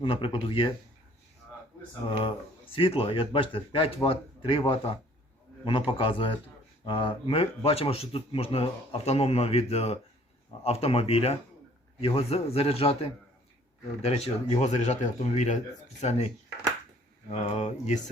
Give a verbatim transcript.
Ну, наприклад, тут є е, світло, і от бачите, п'ять ватт, три ватта воно показує. Е, ми бачимо, що тут можна автономно від е, автомобіля його заряджати. До речі, його заряджати автомобіля спеціальний е, є